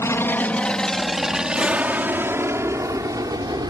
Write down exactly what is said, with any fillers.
(no speech)